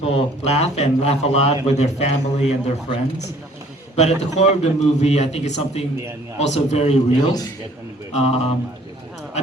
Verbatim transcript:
People laugh and laugh a lot with their family and their friends. But at the core of the movie, I think it's something also very real. Um,